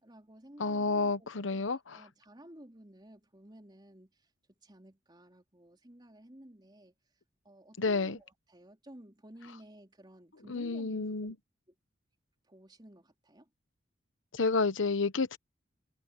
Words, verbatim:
라고 생각을 아 하면서 좀 그래요? 아 '잘한 부분을 보면은 좋지 않을까.'라고 생각을 했는데 어 어떤 네. 것 같아요? 좀 본인의 그런 긍정적인 부분 음. 보시는 것 같아요? 제가 이제 얘기 듣